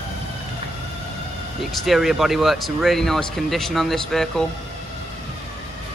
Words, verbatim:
The exterior bodywork's in really nice condition on this vehicle.